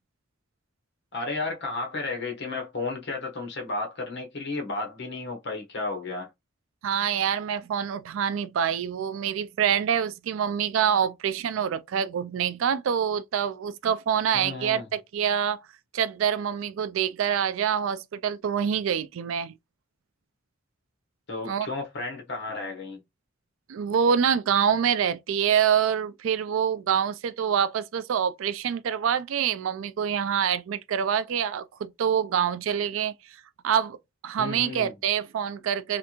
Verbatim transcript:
अरे यार, कहाँ पे रह गई थी? मैं फोन किया था तुमसे बात करने के लिए, बात भी नहीं हो पाई। क्या हो गया? हाँ यार, मैं फोन उठा नहीं पाई। वो मेरी फ्रेंड है, उसकी मम्मी का ऑपरेशन हो रखा है घुटने का। तो तब उसका फोन आया हम्म कि यार हम्म। तकिया चद्दर मम्मी को देकर आ जा हॉस्पिटल। तो वहीं गई थी मैं। तो और क्यों, फ्रेंड कहाँ रह गई? वो ना गांव में रहती है, और फिर वो गांव से तो वापस बस ऑपरेशन करवा के मम्मी को यहाँ एडमिट करवा के आ- खुद तो वो गांव चले गए। अब हम्म हमें हम्म। कहते हैं फोन कर कर